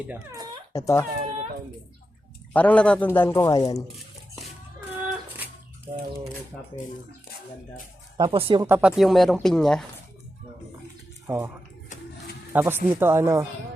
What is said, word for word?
Ito. Parang natatandaan ko nga yan. Tapos yung tapat yung merong pinya. Oh. Tapos dito ano,